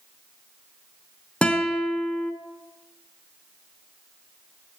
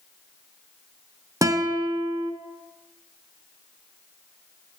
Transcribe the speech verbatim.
(no speech)